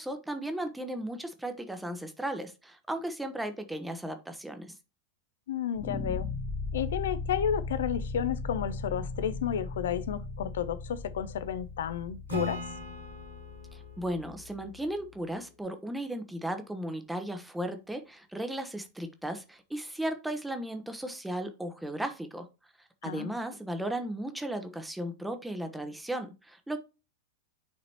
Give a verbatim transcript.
Eso también mantiene muchas prácticas ancestrales, aunque siempre hay pequeñas adaptaciones. Mm, ya veo. Y dime, ¿qué ayuda a que religiones como el zoroastrismo y el judaísmo ortodoxo se conserven tan puras? Bueno, se mantienen puras por una identidad comunitaria fuerte, reglas estrictas y cierto aislamiento social o geográfico. Ah, Además, valoran mucho la educación propia y la tradición, lo